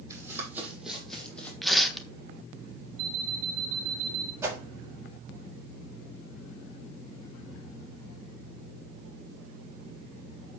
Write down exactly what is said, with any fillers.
(no speech)